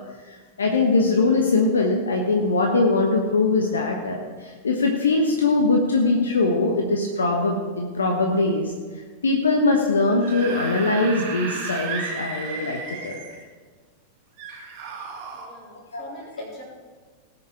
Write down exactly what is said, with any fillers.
I think this rule is simple. I think what they want to prove is that uh, if it feels too good to be true, it is probably it probably is. People must learn to analyze these signs. I would like to tell.